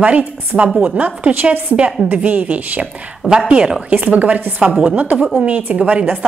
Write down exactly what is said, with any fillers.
Говорить свободно включает в себя две вещи. Во-первых, если вы говорите свободно, то вы умеете говорить достаточно